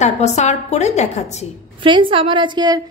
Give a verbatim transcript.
তারপর সার্ভ করে দেখাচ্ছি। ফ্রেন্ডস, আমার আজকের